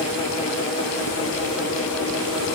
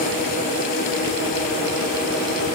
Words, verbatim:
(no speech)